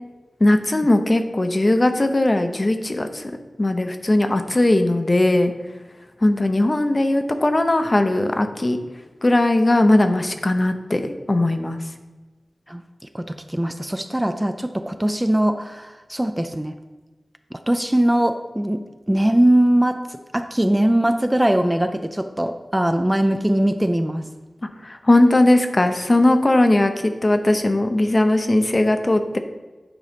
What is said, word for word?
夏も結構じゅうがつぐらい、じゅういちがつまで普通に暑いので、本当日本でいうところの春、秋ぐらいがまだマシかなって思います。あ、いいこと聞きました。そしたら、じゃあちょっと今年の、そうですね。今年のん年末、秋年末ぐらいをめがけてちょっと、あの、前向きに見てみます。あ、本当ですか。その頃にはきっと私もビザの申請が通って